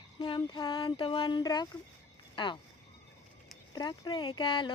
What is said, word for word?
งามทานตะวันรักอ้าวรักเรกา